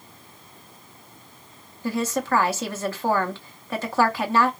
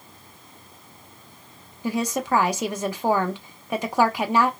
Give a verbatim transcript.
To his surprise, he was informed that the clerk had not